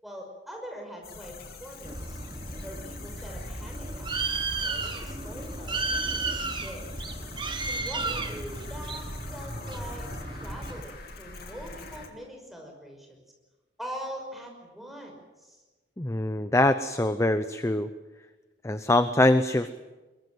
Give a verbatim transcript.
while other had quiet corners where people set up handicrafts or storytelling and walking through that felt like traveling through multiple mini celebrations all at once. Mm, that's so very true. And sometimes you